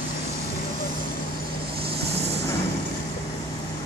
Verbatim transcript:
(no speech)